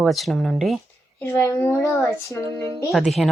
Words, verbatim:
వచనం నుండి ఇరవై మూడవ వచనం నుండి పదిహేను